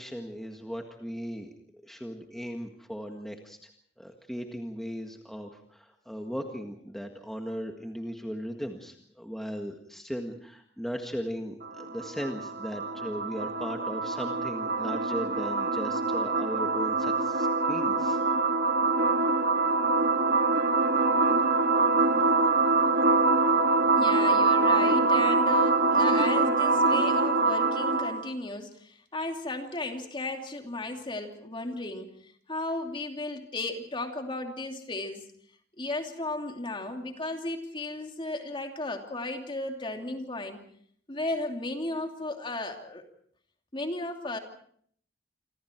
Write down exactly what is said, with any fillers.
is what we should aim for next, uh, creating ways of uh, working that honor individual rhythms while still nurturing the sense that uh, we are part of something larger than just uh, our own suc- screens. Yeah, you're right. And uh, as this way of working continues, I sometimes catch myself wondering how we will ta- talk about this phase years from now because it feels uh, like a quite uh, turning point where many of uh, many of us